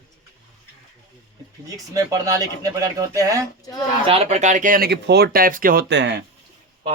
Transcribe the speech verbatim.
Physics में प्रणाली कितने प्रकार के होते हैं? चार प्रकार के, यानी कि फोर टाइप्स के होते हैं।